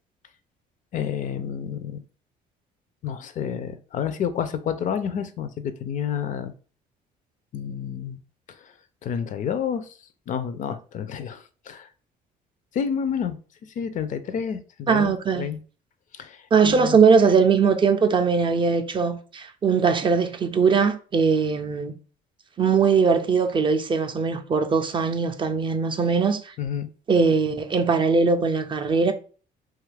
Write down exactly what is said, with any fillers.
Em, no sé, habrá sido hace cuatro años eso, así que tenía mm, treinta y dos, no, no, treinta y dos. Sí, más o menos, sí, sí, treinta y tres, treinta y Ah, dos, ok. por ahí. Ah, yo más o Y menos hace el mismo tiempo también había hecho un taller de escritura eh, muy divertido que lo hice más o menos por dos años también, más o menos, ujú, eh, en paralelo con la carrera.